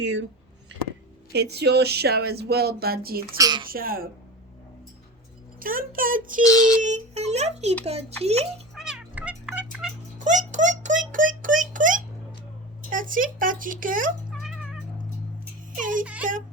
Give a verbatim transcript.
you. It's your show as well, Budgie. It's your show. Come, Budgie. I love you, Budgie. Quick, quick, quick, quick, quick, quick. That's it, Budgie girl. There you go.